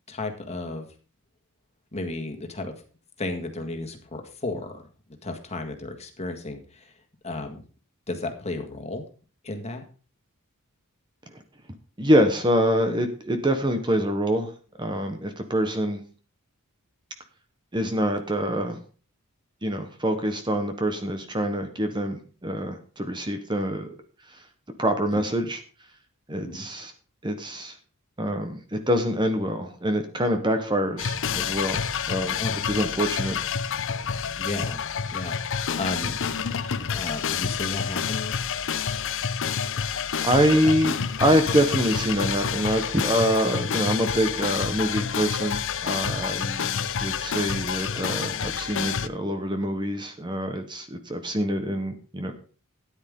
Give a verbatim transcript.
type of maybe the type of thing that they're needing support for, the tough time that they're experiencing, um, does that play a role in that? Yes, uh, it it definitely plays a role. Um, if the person is not, uh, you know, focused on the person is trying to give them uh, to receive the the proper message, Mhm. it's it's um, it doesn't end well, and it kind of backfires as well, um, which is unfortunate. Yeah, yeah. Um, uh, have you seen that happen? I I've definitely seen that happen. I've uh, you know I'm a big uh, movie person. Uh, I would say that uh, I've seen it all over the movies. Uh, it's it's I've seen it in you know